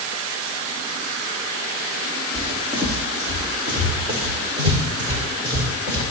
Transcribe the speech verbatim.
(no speech)